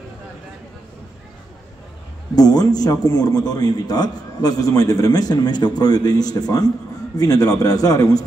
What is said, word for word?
Bun, și acum următorul invitat, l-ați văzut mai devreme, se numește Oproiu Denis Ștefan, vine de la Breaza, are